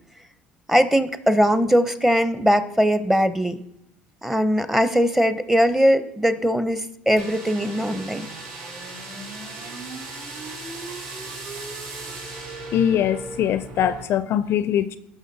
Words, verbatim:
I think wrong jokes can backfire badly. And as I said earlier, the tone is everything in online. Yes, yes, that's uh, completely true.